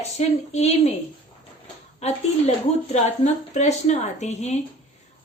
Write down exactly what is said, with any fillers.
section A में अति लघुत्रात्मक प्रश्न आते हैं